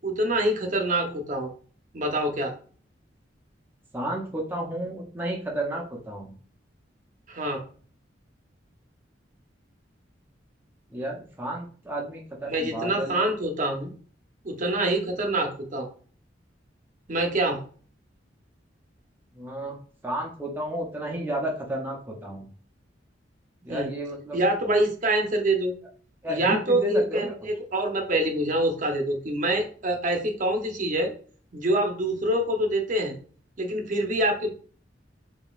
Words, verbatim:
उतना ही खतरनाक होता हूँ। बताओ क्या? शांत होता हूँ उतना ही खतरनाक होता हूँ। हाँ यार शांत आदमी खतरनाक। मैं जितना बादल। शांत होता हूँ उतना ही खतरनाक होता हूँ। मैं क्या हूँ? हाँ, शांत होता हूँ उतना ही ज्यादा खतरनाक होता हूँ। यार ये हम्म मतलब। या तो भाई इसका आंसर दे दो, यार या हिंट तो दे सकते एक, हो क्या कुछ? एक और मैं पहले बुझाऊं उसका दे दो कि मैं अ, ऐसी कौन सी चीज है जो आप दूसरों को तो देते हैं लेकिन फिर भी आपके